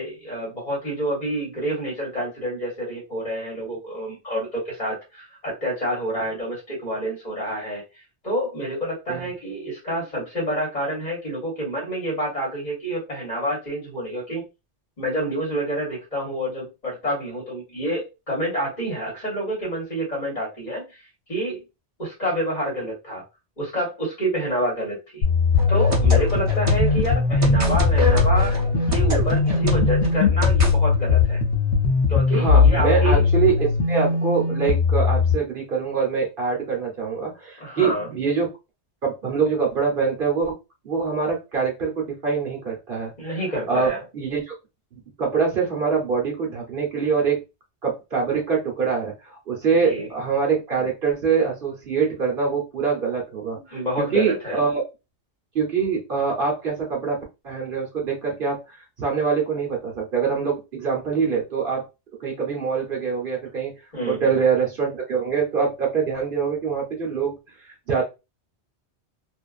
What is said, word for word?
अ, बहुत ही जो अभी ग्रेव नेचर का इंसिडेंट जैसे रेप हो रहे हैं लोगों को अम, औरतों के साथ अत्याचार हो रहा है, डोमेस्टिक वायलेंस हो रहा है। तो मेरे को लगता है कि इसका सबसे बड़ा कारण है कि लोगों के मन में ये बात आ गई है कि ये पहनावा चेंज होने क्योंकि मैं जब न्यूज़ वगैरह देखता हूँ और जब पढ़ता भी हूँ तो ये कमेंट आती है, अक्सर लोगों के मन से ये कमेंट आती है कि उसका व्यवहार गलत था, उसका उसकी पहनावा गलत थी। तो मेरे को लगता है कि यार पहनावा-वहनावा के ऊपर किसी को जज करना ये बहुत गलत है। क्योंकि हाँ, ये मैं आपकी एक्चुअली इसमें आपको लाइक आपसे एग्री करूंगा और मैं ऐड करना चाहूंगा कि हाँ, ये जो कप, हम लोग जो कपड़ा पहनते हैं वो वो हमारा कैरेक्टर को डिफाइन नहीं करता है। नहीं करता है। अ, ये जो कपड़ा सिर्फ हमारा बॉडी को ढकने के लिए और एक कप फैब्रिक का टुकड़ा है, उसे जी, हमारे कैरेक्टर से एसोसिएट करना वो पूरा गलत होगा। बहुत क्योंकि गलत है। अ, क्योंकि अ, आप कैसा कपड़ा पहन रहे हो उसको देख करके आप सामने वाले को नहीं बता सकते। अगर हम लोग एग्जांपल ही ले तो आप कहीं कभी मॉल पे गए होंगे या फिर कहीं हुँ, होटल हुँ। या रेस्टोरेंट पे गए होंगे तो आप आपने ध्यान दिया होगा कि वहाँ पे जो लोग जाते